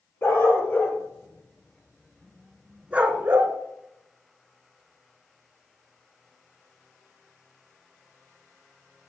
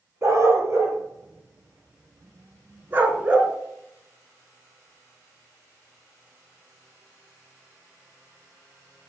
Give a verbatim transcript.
(no speech)